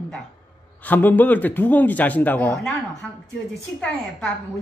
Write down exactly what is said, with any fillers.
한 번 먹을 때 두 공기 자신다고? 어, 나는 한, 저, 저 식당에 밥